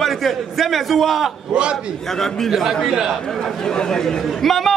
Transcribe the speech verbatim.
Zemezuwa. Mama.